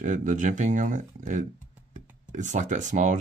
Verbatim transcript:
it, the jimping on it, it it's like that small